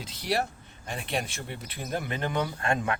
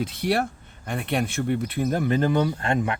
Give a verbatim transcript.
it here, and again it should be between the minimum and max.